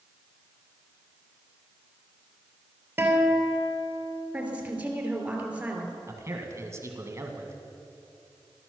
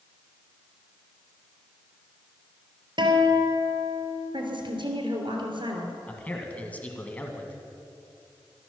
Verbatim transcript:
Princess continued her walk in silence. A parrot is equally eloquent.